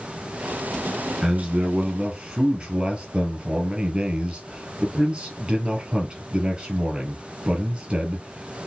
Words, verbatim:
As there was enough food to last them for many days, the prince did not hunt the next morning, but instead